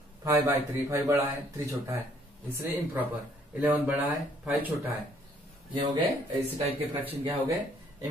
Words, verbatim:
Five by three, five बड़ा है three छोटा है, इसलिए इम्प्रॉपर। इलेवन बड़ा है फाइव छोटा है, ये हो गए ऐसे टाइप के फ्रैक्शन क्या हो गए